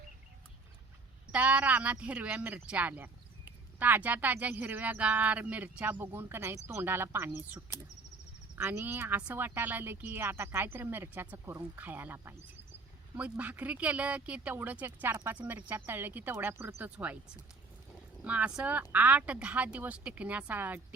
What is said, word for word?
त्या रानात हिरव्या मिरच्या आल्या, ताज्या ताज्या हिरव्यागार मिरच्या बघून का नाही तोंडाला पाणी सुटलं आणि असं वाटायला लागलं की आता काहीतरी मिरच्याचं करून खायला पाहिजे. मग भाकरी केलं की तेवढंच एक चार पाच मिरच्या तळलं की तेवढ्यापुरतंच व्हायचं. मग असं आठ दहा दिवस टिकण्यासाठी